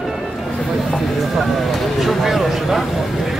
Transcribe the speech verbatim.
Что, Веруша, да?